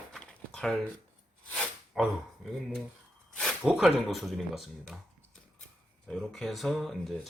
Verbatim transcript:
칼, 아유, 이건 뭐 부엌칼 정도 수준인 것 같습니다. 자, 이렇게 해서 이제